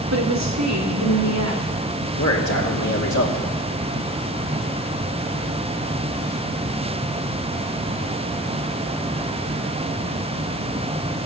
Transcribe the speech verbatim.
But it was fate in the end. Words are only a result.